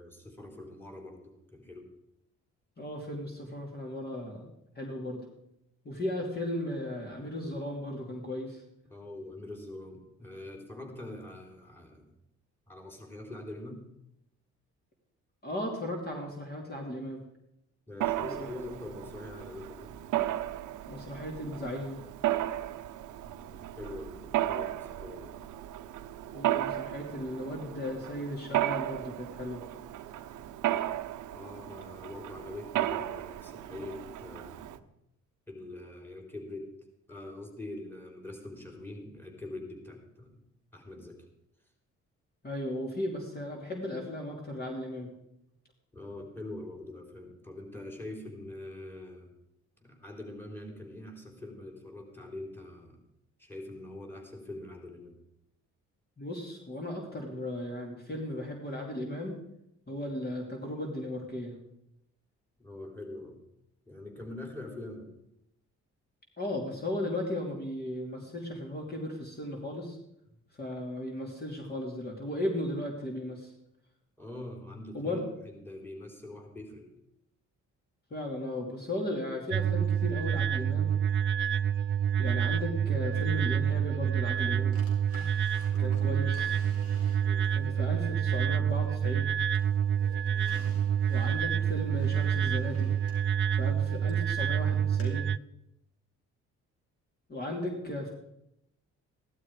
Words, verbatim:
السفارة في العمارة برضه كان حلو. اه فيلم السفارة في العمارة حلو برضه. وفيها فيلم آه، أمير الظلام برضه كان كويس. اه وأمير الظلام، آه، اتفرجت ع- ع- على مسرحيات لعادل إمام. اه اتفرجت على مسرحيات لعادل إمام. آه، إيه أكتر مسرحية عجبتك؟ مسرحية الزعيم، حلوة اتفرجت مسرحية. ومسرحية الواد سيد الشغال برضه كانت حلوة. اه أنا برضه عجبتني مسرحية آه، العيال كبرت، آه، قصدي مدرسة المشاغبين، العيال كبرت دي بتاعت أحمد زكي. أيوة وفي، بس أنا بحب الأفلام أكتر لعادل إمام. اه حلوة برضه الأفلام. طب أنت شايف إن آه، عادل إمام يعني كان إيه أحسن فيلم اتفرجت عليه أنت؟ شايف إن هو ده أحسن فيلم لعادل إمام؟ بص، هو أنا أكتر آه، يعني فيلم بحبه لعادل إمام هو التجربة الدنماركية. اه حلو، يعني كان من آخر أفلامه. اه بس هو دلوقتي هو ما بيمثلش عشان هو كبر في السن خالص، فما بيمثلش خالص دلوقتي، هو ابنه دلوقتي اللي بيمثل. اه عنده اتنين، وبر واحد بيمثل وواحد بيخرج. فعلا اه، بس هو ده- يعني في افلام كتير قوي لعادل امام. يعني عندك آه، فيلم الارهابي برضو لعادل امام كان كويس، كان في ألف وتسعمية وأربعة وتسعين. وعندك فيلم شمس الزناتي في ألف ألف وتسعمية وواحد وتسعين. وعندك